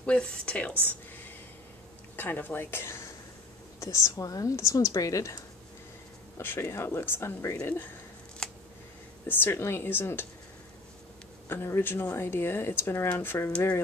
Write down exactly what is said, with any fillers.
with tails. Kind of like this one. This one's braided. I'll show you how it looks unbraided. This certainly isn't an original idea. It's been around for a very